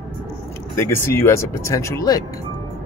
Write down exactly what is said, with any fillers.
They can see you as a potential lick.